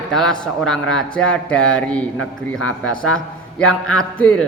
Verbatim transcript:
adalah seorang raja dari negeri Habasah yang adil